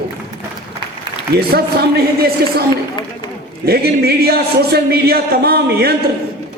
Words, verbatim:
ये सब सामने है देश के सामने, लेकिन मीडिया, सोशल मीडिया, तमाम यंत्र